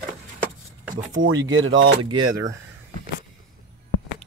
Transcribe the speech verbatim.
before you get it all together.